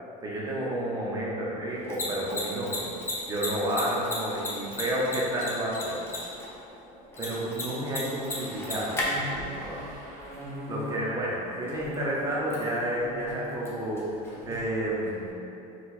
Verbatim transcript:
Pues yo tengo como un momento rico, pero como yo, yo lo hago y veo que está actuando, pero no me hay posibilidad. Lo que, bueno, si es interesado ya es algo eh,